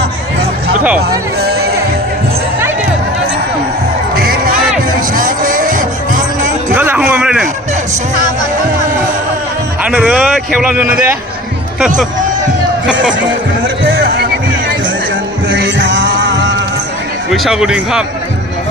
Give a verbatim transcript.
고ठाও नोंथाङा जाखांबाय ओमफ्राय नों आंनो रै खेवलांजोबनो दे बैसागुनि ओंखाम